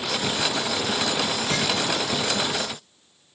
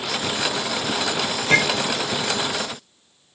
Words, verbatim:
(no speech)